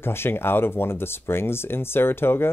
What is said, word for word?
gushing out of one of the springs in Saratoga.